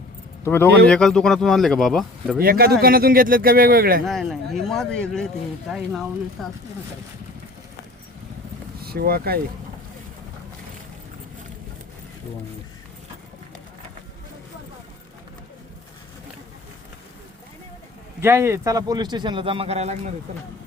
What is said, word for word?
तुम्ही दोघांनी एकाच दुकानातून आणले का बाबा? एका दुकानातून घेतलेत का वेगवेगळ्या? नाही नाही, हे माझं वेगळे, ते काही नाव नाही असतं. शिवा काय घ्या हे, चला पोलीस स्टेशनला जमा करायला लागणार आहे. चला.